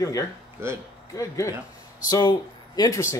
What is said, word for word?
Doing, Gary? Good. Good, good. Yeah. So, interesting.